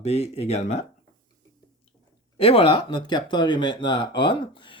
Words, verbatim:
B également. Et voilà, notre capteur est maintenant on.